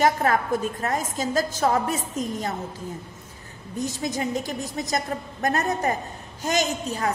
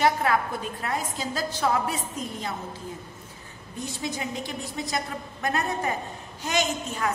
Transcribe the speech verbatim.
चक्र आपको दिख रहा है, इसके अंदर चौबीस तीलियां होती हैं, बीच में झंडे के बीच में चक्र बना रहता है, है इतिहास